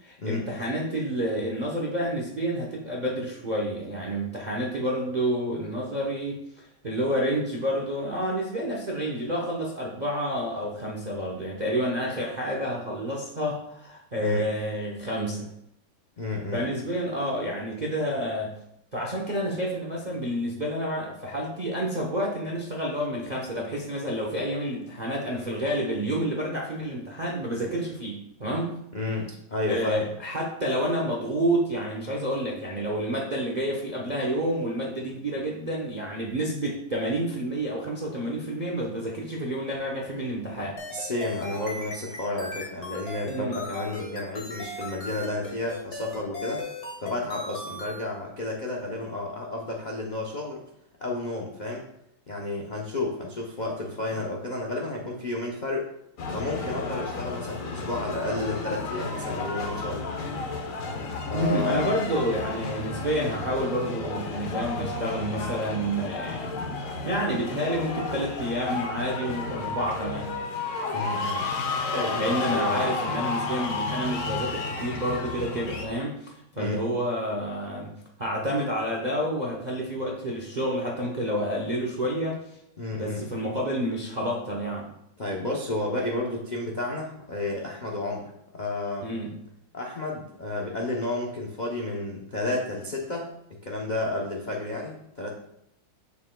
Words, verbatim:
امم. امتحانات ال- النظري بقى نسبيا هتبقى بدري شوية، يعني امتحاناتي برضو النظري اللي هو رينج برضو اه نسبيا نفس الرينج، اللي هو اخلص أربعة أو خمسة برضو، يعني تقريبا آخر حاجة هخلصها آه خمسة. امم. فنسبيا اه يعني كده. فعشان كده انا شايف ان مثلا بالنسبه لي انا في حالتي انسب وقت ان انا اشتغل اللي هو من خمسه ده، بحيث مثلا لو في ايام الامتحانات انا في الغالب اليوم اللي برجع فيه من الامتحان ما بذاكرش فيه تمام. امم. ايوه آه، فاهم. حتى لو انا مضغوط، يعني مش عايز اقول لك، يعني لو الماده اللي جايه فيه قبلها يوم والماده دي كبيره جدا، يعني بنسبه ثمانين في المية او خمسة وثمانين في المية ما بذاكرش في اليوم اللي انا راجع فيه من الامتحان. سيم، انا برضه نفس الحوار على فكره، لان ببقى مم. كمان جامعتي مش في المدينه اللي انا فيها، فسفر وكده، فبتعب اصلا برجع كده كده غالبا. أ- افضل حل ان هو شغل او نوم، فاهم؟ يعني هنشوف هنشوف وقت الفاينل او كده، انا غالبا هيكون في يومين فرق، فممكن اقدر اشتغل مثلا في الاسبوع على الاقل ثلاث ايام مثلا او يوم ان شاء الله. مم. انا آه. برضو يعني نسبيا هحاول برضو يعني فاهم اشتغل مثلا آه، يعني بيتهيألي ممكن ثلاث ايام عادي وممكن اربعه كمان. لان انا عارف ان انا نسبيا انا مش بذاكر كتير برضو كده كده فاهم. فاللي مم. هو آه، هعتمد على ده وهخلي فيه وقت للشغل، حتى ممكن لو اقلله شويه، بس في مم. المقابل مش هبطل يعني. طيب بص، هو باقي برضو التيم بتاعنا آه، احمد وعمر. آه، امم. احمد آه، قال لي ان هو ممكن فاضي من ثلاثة ل ستة، الكلام ده قبل الفجر يعني تلاتة